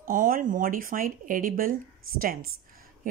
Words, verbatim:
all modified edible stems.